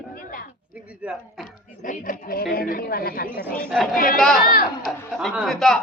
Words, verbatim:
సిగ్గిత సిగ్గిత వాళ్ళ